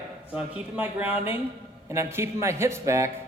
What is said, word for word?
So I'm keeping my grounding and I'm keeping my hips back